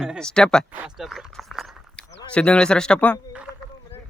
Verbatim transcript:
step ಸಿದ್ಧಂಗ್ಳಿ sir step